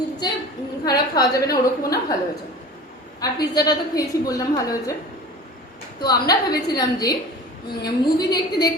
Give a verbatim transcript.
খুব যে খারাপ খাওয়া যাবে না ওরকমও না, ভালো হয়েছে। আর পিৎজাটা তো খেয়েছি, বললাম ভালো হয়েছে। তো আমরা ভেবেছিলাম যে মুভি দেখতে দেখতে